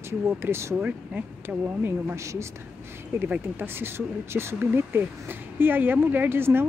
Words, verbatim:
Que o opressor, né, que é o homem, o machista, ele vai tentar se, te submeter. E aí a mulher diz, não,